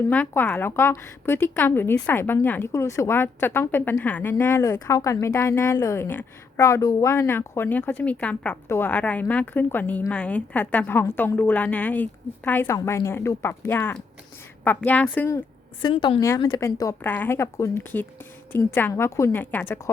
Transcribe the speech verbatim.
มากกว่าแล้วก็พฤติกรรมหรือนิสัยบางอย่างที่คุณรู้สึกว่าจะต้องเป็นปัญหาแน่ๆเลยเข้ากันไม่ได้แน่เลยเนี่ยรอดูว่าอนาคตเนี่ยเขาจะมีการปรับตัวอะไรมากขึ้นกว่านี้ไหมแต่แต่มองตรงดูแล้วนะไพ่สองใบเนี่ยดูปรับยากปรับยากซึ่งซึ่งตรงเนี้ยมันจะเป็นตัวแปรให้กับคุณคิดจริงจังว่าคุณเนี่ยอยากจะคบ